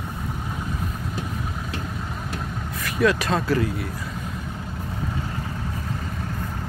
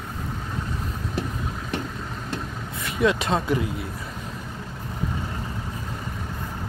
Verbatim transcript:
Fiat Agri.